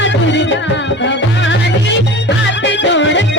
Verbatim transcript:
दुर्गा भवानी हाथ जोड़